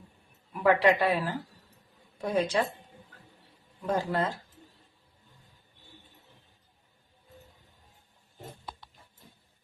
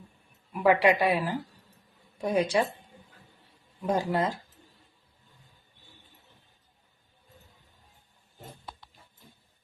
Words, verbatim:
बटाटा आहे ना तो ह्याच्यात भरणार.